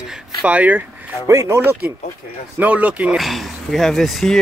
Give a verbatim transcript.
Fire. Wait, no looking. Okay. No looking. We have this here.